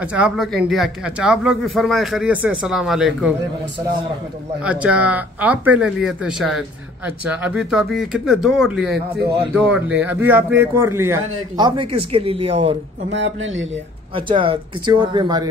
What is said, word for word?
अच्छा आप लोग इंडिया के, अच्छा आप लोग भी फरमाए खैरियत से। अस्सलाम वालेकुम। अच्छा आप पहले लिए थे शायद। अच्छा अभी तो अभी कितने दो और लिए? हाँ, दो और लिए। अभी आपने एक और लिया, आपने किसके लिए लिया? और मैं अपने लिए लिया। अच्छा किसी और बीमारी